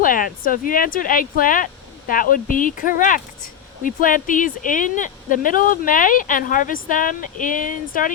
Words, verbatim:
Plant. So if you answered eggplant, that would be correct. We plant these in the middle of May and harvest them in starting